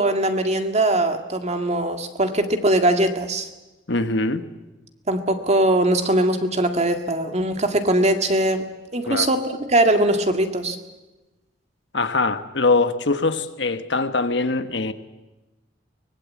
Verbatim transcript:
En la merienda tomamos cualquier tipo de galletas. Ujú. Tampoco nos comemos mucho la cabeza. Un café con leche, incluso Claro. pueden caer algunos churritos. Ajá, los churros eh, están también, eh,